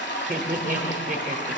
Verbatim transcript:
(no speech)